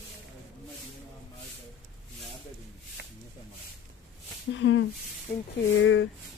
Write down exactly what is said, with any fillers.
Thank you.